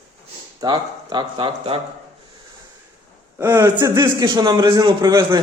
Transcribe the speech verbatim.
Так, так, так, так. Це диски, що нам резину привезли